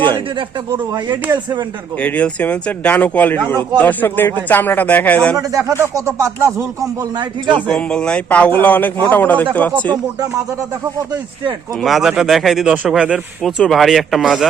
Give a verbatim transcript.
কোয়ালিটির একটা গরু ভাই, এডিএল সেভেন্টার গরু, এডিএল সেভেন্টার ডানো কোয়ালিটির গরু। দর্শকদের একটু চামড়াটা দেখায় দেন, চামড়াটা দেখা দাও কত পাতলা, ঝুল কম্বল নাই, ঠিক আছে, ঝুল কম্বল নাই, পাগুলো অনেক মোটা মোটা দেখতে পাচ্ছি, কত মোটা, মাজাটা দেখো কত স্ট্রেট, মাজাটা দেখাই দি দর্শক ভাইদের, প্রচুর ভারী একটা মাজা।